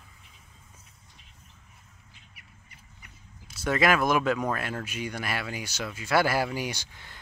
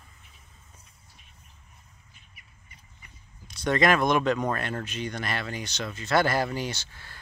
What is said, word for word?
So they're going to have a little bit more energy than a Havanese. So if you've had a Havanese,